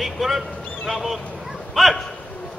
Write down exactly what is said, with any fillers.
Framåt, marsch!